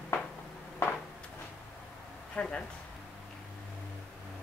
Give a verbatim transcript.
pendant.